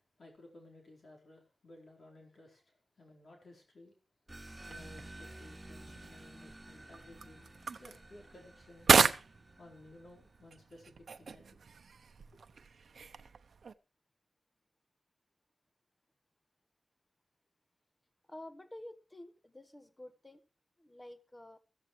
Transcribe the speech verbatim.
micro communities are built around interest. I mean, not history, no specific integrity, just pure connection on you know one specific thing. I think. Uh, but do you think this is good thing? Like, uh,